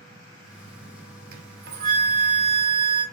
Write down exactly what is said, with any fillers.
(no speech)